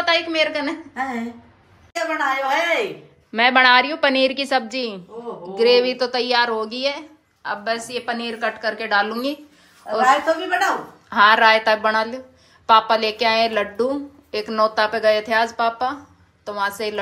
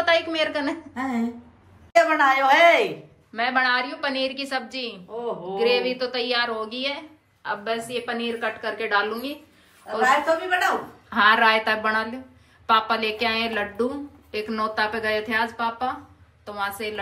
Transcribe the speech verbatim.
होता एक मेरे कने क्या बनायो है? मैं बना रही हूँ पनीर की सब्जी। ग्रेवी तो तैयार हो गई है, अब बस ये पनीर कट करके डालूंगी। और रायता भी बनाऊं? हाँ रायता बना लो। पापा लेके आए लड्डू, एक नौता पे गए थे आज पापा, तो वहां से